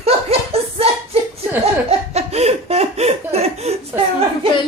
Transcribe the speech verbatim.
Such a